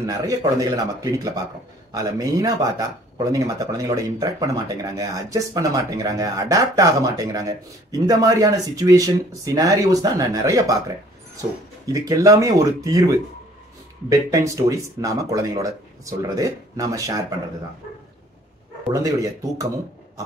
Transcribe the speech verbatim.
நிறைய குழந்தைகளை நம்ம கிளினிக்ல பாக்குறோம். அதுல மெயினா பார்த்தா குழந்தைங்க மற்ற குழந்தைங்களோட இன்டராக்ட் பண்ண மாட்டேங்கிறாங்க, அட்ஜஸ்ட் பண்ண மாட்டேங்கிறாங்க, அடாப்ட் ஆக மாட்டேங்கிறாங்க. இந்த மாதிரியான சிச்சுவேஷன் சினாரியோஸ் தான் நான் நிறைய பாக்குறேன். ஸோ இதுக்கு எல்லாமே ஒரு தீர்வு பெட் டைம் ஸ்டோரிஸ் நாம குழந்தைங்களோட சொல்றது, நாம ஷேர் பண்றது தான். குழந்தையுடைய தூக்கமும்